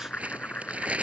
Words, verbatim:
(no speech)